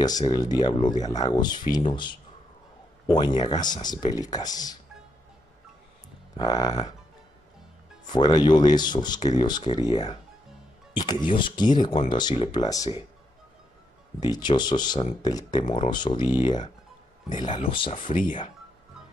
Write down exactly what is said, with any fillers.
ser el diablo de halagos finos o añagazas bélicas. Ah, fuera yo de esos que Dios quería y que Dios quiere cuando así le place, dichosos ante el temoroso día de la losa fría.